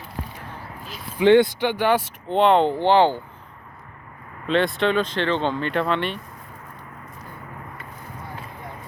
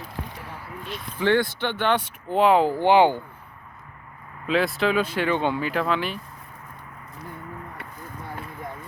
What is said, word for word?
প্লেসটা just wow wow, প্লেসটা হলো সেরকম, মিঠা পানি।